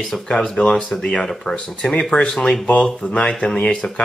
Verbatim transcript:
Ace of Cups belongs to the other person. To me personally, both the Knight and the Ace of Cups